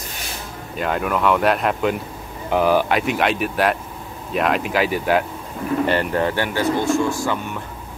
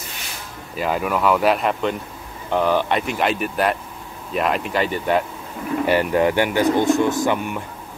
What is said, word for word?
Yeah, I don't know how that happened. Uh, I think I did that. Yeah, I think I did that. And uh, then there's also some